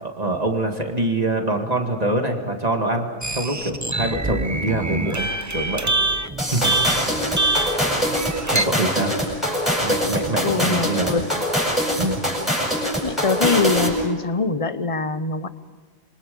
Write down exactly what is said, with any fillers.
Ờ, ờ, ông là sẽ đi ờ, đón con cho tớ này và cho nó ăn trong lúc kiểu hai vợ chồng đi làm về muộn kiểu như vậy. Mẹ cậu thấy sao? Mẹ mẹ mẹ cậu thấy như nào? Mẹ tớ thì sáng ngủ dậy là nấu